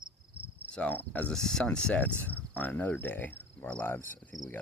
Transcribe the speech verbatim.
So, as the sun sets on another day of our lives, I think we got